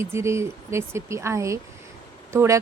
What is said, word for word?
Easy रे recipe आहे. थोड्या